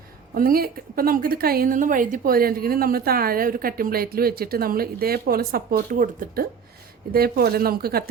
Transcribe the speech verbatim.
ഒന്നെങ്കിൽ ഇപ്പം നമുക്കിത് കയ്യിൽ നിന്ന് വഴുതി പോരുകയാണെങ്കിൽ നമ്മൾ താഴെ ഒരു കട്ടിംഗ് പ്ലേറ്റിൽ വെച്ചിട്ട് നമ്മൾ ഇതേപോലെ സപ്പോർട്ട് കൊടുത്തിട്ട് ഇതേപോലെ നമുക്ക് കത്തി